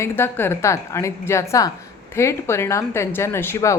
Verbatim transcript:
एकदा करतात आणि ज्याचा थेट परिणाम त्यांच्या नशिबावर